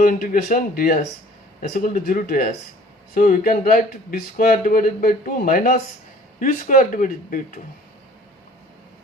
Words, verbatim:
integration ds is equal to zero to s. So you can write b square divided by two minus u square divided by two.